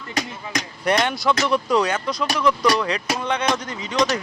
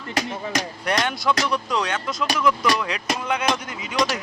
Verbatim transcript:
fan শব্দ করতো, এত শব্দ করতো, হেডফোন লাগায় যদি ভিডিও দেখি